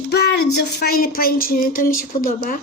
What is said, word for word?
Bardzo fajne pajęczyny, to mi się podoba.